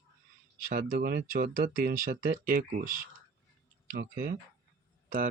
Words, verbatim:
সাত দুগুণে চোদ্দো, তিন সাতে একুশ। ওকে,